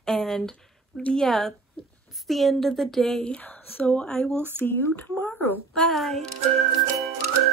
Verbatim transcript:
And yeah, it's the end of the day. So I will see you tomorrow. Bye!